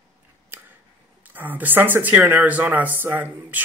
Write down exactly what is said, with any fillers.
Uh, the sunsets here in Arizona, I'm sure